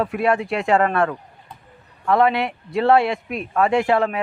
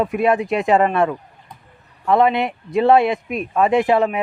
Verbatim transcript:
ఫిర్యాదు చేశారన్నారు. అలానే జిల్లా ఎస్పీ ఆదేశాల మేరకు